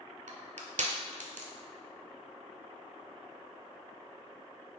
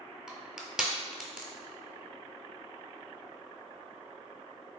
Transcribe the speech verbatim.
(no speech)